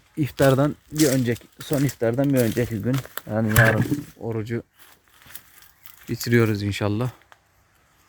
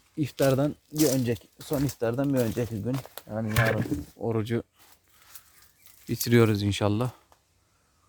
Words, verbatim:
iftardan bir önceki, son iftardan bir önceki gün, yani yarın orucu bitiriyoruz inşallah.